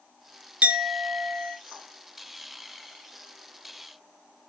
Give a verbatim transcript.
(no speech)